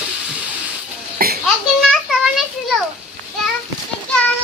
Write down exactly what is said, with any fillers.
একদিন নাস্তা বানাইছিল